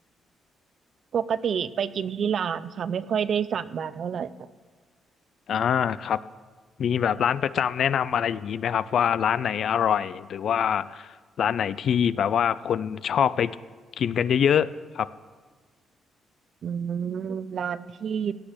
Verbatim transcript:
ปกติไปกินที่ร้านค่ะไม่ค่อยได้สั่งมาเท่าไหร่ค่ะอ่าครับมีแบบร้านประจำแนะนำอะไรอย่างนี้ไหมครับว่าร้านไหนอร่อยหรือว่าร้านไหนที่แบบว่าคนชอบไปกินกันเยอะๆครับอืมร้านที่